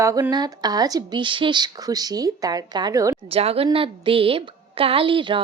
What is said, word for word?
জগন্নাথ আজ বিশেষ খুশি, তার কারণ জগন্নাথ দেব কালই